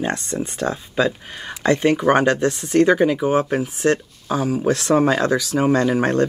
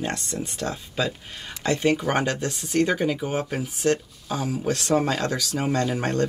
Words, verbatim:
nests and stuff. But I think, Rhonda, this is either going to go up and sit um, with some of my other snowmen in my living